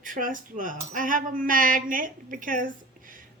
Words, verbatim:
trust, love. I have a magnet because